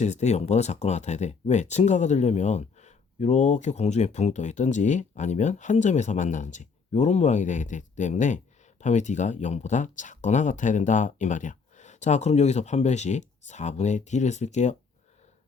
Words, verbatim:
했을 때 영보다 작거나 같아야 돼. 왜? 증가가 되려면 이렇게 공중에 붕 떠 있던지 아니면 한 점에서 만나는지 이런 모양이 되기 때문에 판별 D가 영보다 작거나 같아야 된다 이 말이야. 자, 그럼 여기서 판별식 사분의 D를 쓸게요.